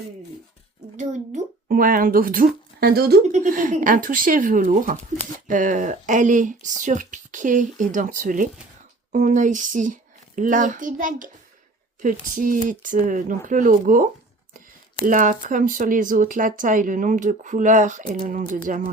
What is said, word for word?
doudou. Ouais, un doudou. Un doudou. Un toucher velours. Euh, elle est surpiquée et dentelée. On a ici la petite, euh, donc le logo. Là, comme sur les autres, la taille, le nombre de couleurs et le nombre de diamants.